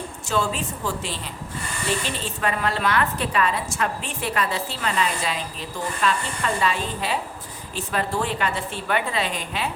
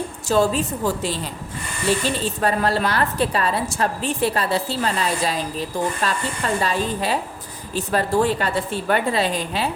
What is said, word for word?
चौबीस होते हैं, लेकिन इस बार मलमास के कारण छब्बीस एकादशी मनाए जाएंगे, तो काफ़ी फलदायी है। इस बार दो एकादशी बढ़ रहे हैं।